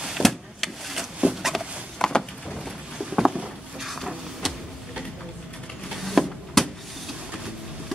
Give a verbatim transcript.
(no speech)